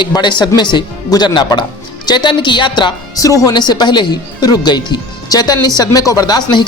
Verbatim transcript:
एक बड़े सदमे से गुजरना पड़ा। चैतन्य की यात्रा शुरू होने से पहले ही रुक गई थी। चैतन्य इस सदमे को बर्दाश्त नहीं